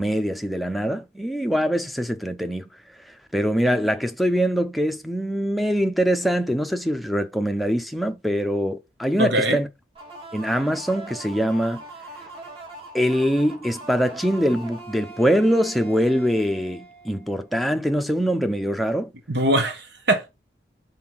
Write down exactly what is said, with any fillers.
comedia así de la nada. Y igual a veces es entretenido. Pero mira, la que estoy viendo que es medio interesante, no sé si recomendadísima, pero hay una Ok. que está en, en Amazon que se llama El espadachín del, bu- del pueblo se vuelve importante, no sé, un nombre medio raro. Bu-